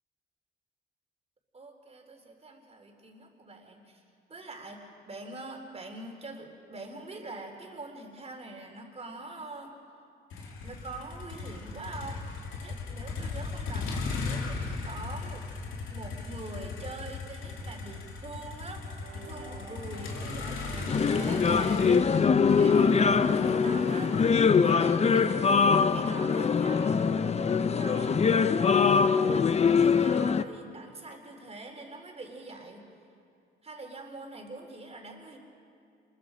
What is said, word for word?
Ok, tôi sẽ tham khảo ý kiến đó của bạn. Với lại bạn ờ, bạn cho bạn không biết là cái môn thể thao này là nó có nó có nguy hiểm đó không? Nếu nếu tôi nhớ không lầm thì có một, một người chơi tennis là bị thương á, bị thương một đùi đánh sai tư thế nên nó mới bị như vậy. Hay là do môn này vốn dĩ là đáng nguy